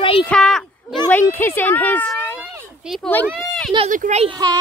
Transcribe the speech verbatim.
Grey cat. Link is in his... People. Link, no, the grey hair.